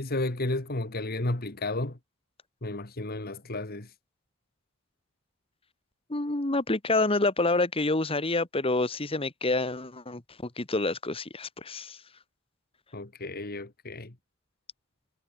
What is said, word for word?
se ve que eres como que alguien aplicado, me imagino en las clases. Mm, aplicado no es la palabra que yo usaría, pero sí se me quedan un poquito las cosillas, pues. Ok, ok.